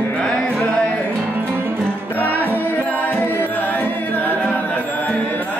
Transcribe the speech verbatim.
Right, right, right, right, right, right, right, right.